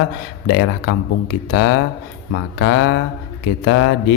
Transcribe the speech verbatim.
daerah kampung kita, maka kita di